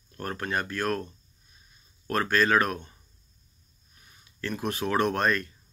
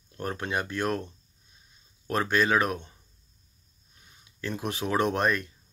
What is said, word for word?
और पंजाबियों और बेलड़ो, इनको छोड़ो भाई।